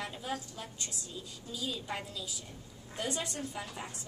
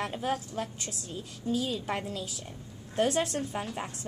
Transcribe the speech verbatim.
amount of electricity needed by the nation. Those are some fun facts about